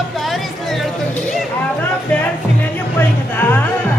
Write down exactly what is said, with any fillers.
பாரிஸ்ல எடுத்து அதான் பாரிஸ்ல போறீங்கடா.